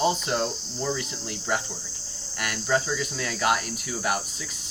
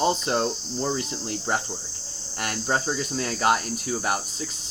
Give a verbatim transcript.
also, more recently, breathwork. And breathwork is something I got into about six,